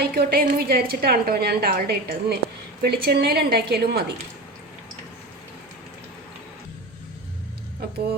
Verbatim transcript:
ആയിക്കോട്ടെ എന്ന് വിചാരിച്ചിട്ടാണ് കേട്ടോ ഞാൻ ഡാൽഡ ഇട്ടത്. വെളിച്ചെണ്ണയിൽ ഉണ്ടാക്കിയാലും മതി. അപ്പോൾ